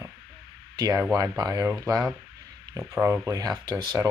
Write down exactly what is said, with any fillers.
D I Y bio lab. You'll probably have to settle